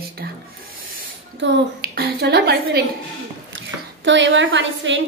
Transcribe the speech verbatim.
তো চলো পানিশমেন্ট। তো এবার পানিশমেন্ট